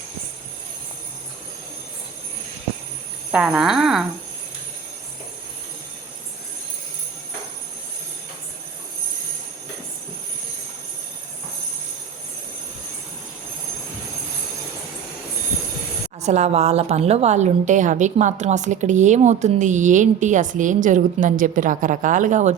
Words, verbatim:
ప్యానా అసలు వాళ్ళ పనిలో వాళ్ళు ఉంటే హబీకి మాత్రం అసలు ఇక్కడ ఏమవుతుంది ఏంటి అసలు ఏం జరుగుతుందని చెప్పి రకరకాలుగా